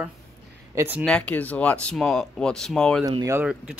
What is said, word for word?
Its neck is a lot small, well, it's smaller than the other guitar.